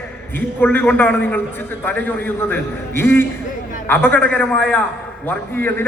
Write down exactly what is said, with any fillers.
ഈ കൊള്ളി കൊണ്ടാണ് നിങ്ങൾ തലചൊറിയുന്നത്. ഈ അപകടകരമായ വർഗീയ